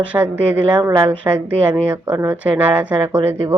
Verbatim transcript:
শাক দিয়ে দিলাম। লাল শাক দিয়ে আমি এখন হচ্ছে নাড়াচাড়া করে দিব।